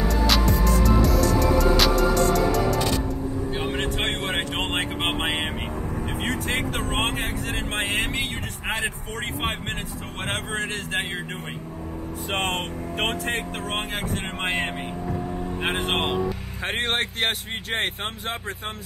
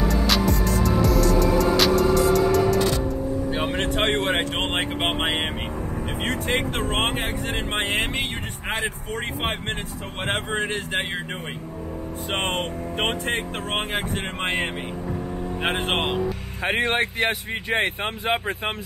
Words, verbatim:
Yo, I'm gonna tell you what I don't like about Miami. If you take the wrong exit in Miami, you just added forty-five minutes to whatever it is that you're doing. So don't take the wrong exit in Miami. That is all. How do you like the S V J? Thumbs up or thumbs down?